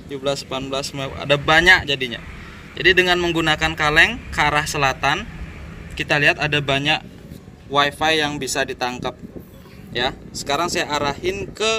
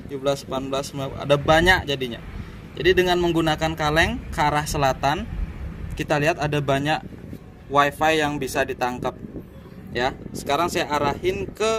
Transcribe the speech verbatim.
tujuh belas, delapan belas, ada banyak jadinya. Jadi dengan menggunakan kaleng ke arah selatan, kita lihat ada banyak wifi yang bisa ditangkap ya. Sekarang saya arahin ke